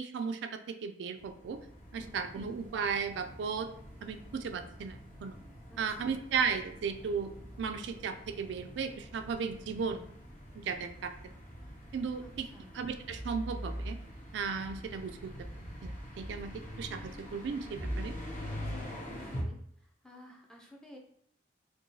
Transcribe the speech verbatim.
এই সমস্যাটা থেকে বের হবো, আস তার কোন উপায় বা পথ আমি খুঁজে পাচ্ছি না এখনো। আ আচ্ছা। আমি চাই যে একটু মানসিক চাপ থেকে বের হয়ে একটু স্বাভাবিক জীবন যাতে আমি কাটাতে কিন্তু ঠিক আচ্ছা। কিভাবে সেটা সম্ভব হবে আ সেটা বুঝে উঠতে পারছি না। আপনি কি আমাকে একটু সাহায্য করবেন সে ব্যাপারে? অবশ্যই। আহ আসলে